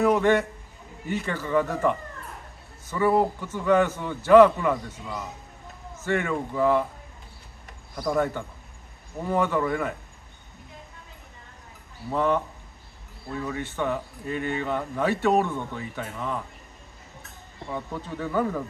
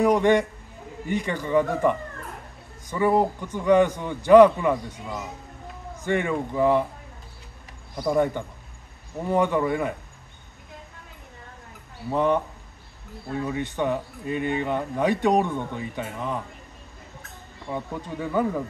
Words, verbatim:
ようでいい結果が出た。それを覆す邪悪なですな勢力が働いたと思わざるを得ない。まあお祈りした英霊が泣いておるぞと言いたいな。あ、途中で涙